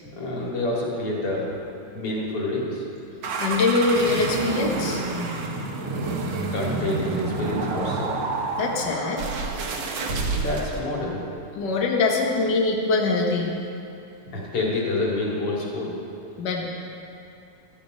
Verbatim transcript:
Uh, they also create the meaningful reads. Continuing real experience. Can't take an experience yourself. That's sad. That's modern. Modern doesn't mean equal healthy. And healthy doesn't mean old school. But